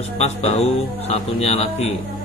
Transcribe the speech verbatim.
pas bahu satunya lagi.